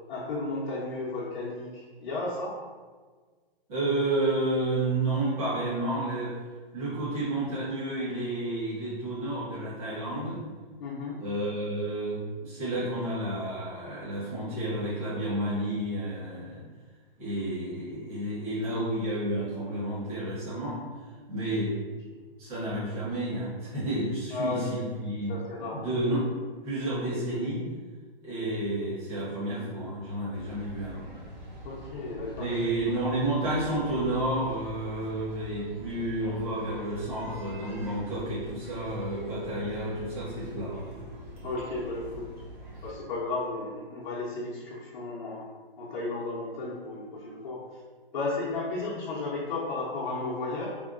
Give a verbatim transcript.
Un peu montagneux, volcanique. Il y a ça? Euh, non, pas réellement. Le, le côté montagneux, il est, il est au nord de la Thaïlande. Mhm. Euh, c'est là qu'on a la, la frontière avec la Birmanie euh, et, et, et là où il y a eu un tremblement de terre récemment. Mais ça n'arrive jamais, hein. Je suis Ah oui, ici ça depuis c'est rare. de, non, plusieurs décennies et c'est la première fois, hein. J'en avais jamais vu avant. Ok, ouais, parce que Les, non, les montagnes sont au nord, euh, et plus on va vers le centre, donc Bangkok et tout ça, euh, Pattaya, tout ça, c'est plat. ok, bah écoute, bah, c'est pas grave, on, on va laisser l'excursion en, en Thaïlande en montagne pour une prochaine fois. Bah, c'était un plaisir d'échanger avec toi par rapport à nos voyages.